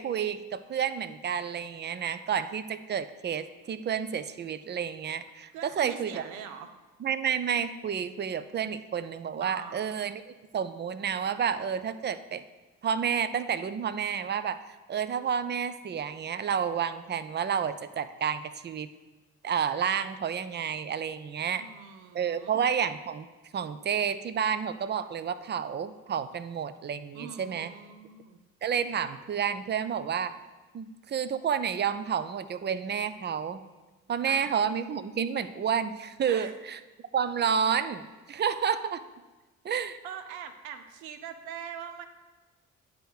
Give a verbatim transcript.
คุยกับเพื่อนเหมือนกันอะไรอย่างเงี้ยนะก่อนที่จะเกิดเคสที่เพื่อนเสียชีวิตอะไรอย่างเงี้ยก็เคเพื่อนคนที่เสียยคุยกับเลยเหรอไม่ไม่ไม่คุยคุยกับเพื่อนอีกคนนึงบอกอ๋อว่าเออนี่สมมุตินะว่าแบบเออถ้าเกิดเป็นพ่อแม่ตั้งแต่รุ่นพ่อแม่ว่าแบบเออถ้าพ่อแม่เสียอย่างเงี้ยเราวางแผนว่าเราอ่ะจะจัดการกับชีวิตเอ่อร่างเขายังไงอะไรอย่างเงี้ยอืเออเพราะว่าอย่างของของเจ้ที่บ้านเขาก็บอกเลยว่าเผาเผากันหมดอะไรอย่างงี้ใช่ไหม มก็เลยถามเพื่อนเพื่อนบอกว่าคือทุกคนเนี่ยยอมเผาหมดยกเว้นแม่เขาเพราะแม่อ่าเขาอะมีความคิดเหมือนอ้วนคือความร้อนเออแอบแอบคิดอะเจ้ว่ามัน